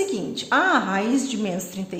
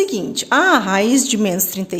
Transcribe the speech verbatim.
Seguinte, a raiz de menos trinta